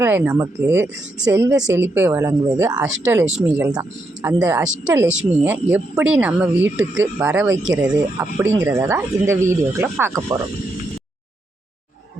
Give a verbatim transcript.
நமக்கு செல்வ செழிப்பை வழங்குவது அஷ்டலட்சுமிகள் தான். அந்த அஷ்டலட்சுமியை எப்படி நம்ம வீட்டுக்கு வர வைக்கிறது அப்படிங்கிறத தான் இந்த வீடியோக்குள்ளே பார்க்க போகிறோம்.